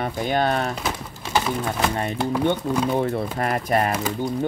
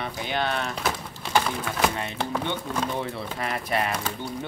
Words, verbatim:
cái uh, sinh hoạt hàng ngày, đun nước, đun nôi rồi pha trà rồi đun nước.